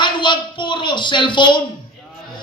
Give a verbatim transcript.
Huwag puro cellphone.